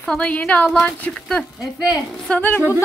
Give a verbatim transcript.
Sana yeni alan çıktı. Efe. Sanırım bunlar